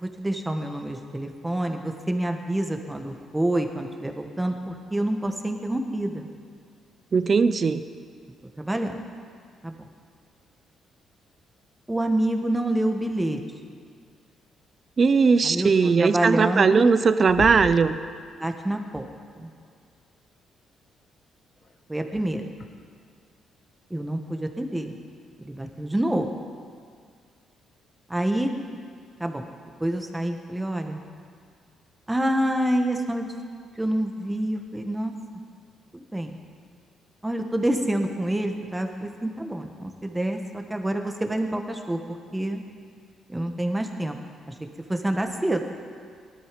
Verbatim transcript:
Vou te deixar o meu número de telefone, você me avisa quando for e quando estiver voltando, porque eu não posso ser interrompida. Entendi. Eu tô trabalhando. Tá bom. O amigo não leu o bilhete. Aí eu tô Ixi, aí te atrapalhou trabalhando, no seu trabalho? bate na porta. Foi a primeira. Eu não pude atender. Ele bateu de novo. Aí, tá bom. Depois eu saí e falei: "Olha, ai, a senhora desculpe, eu não vi". Eu falei: "Nossa, tudo bem. Olha, eu tô descendo com ele, tá?". Eu falei assim: "Tá bom, então você desce, só que agora você vai limpar o cachorro, porque eu não tenho mais tempo. Achei que você fosse andar cedo".